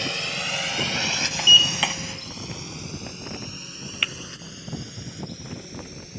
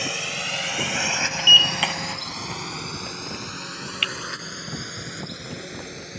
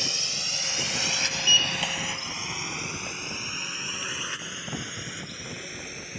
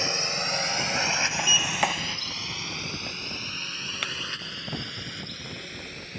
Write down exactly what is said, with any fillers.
(no speech)